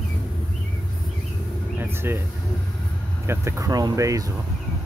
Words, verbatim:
That's it. Got the chrome basil.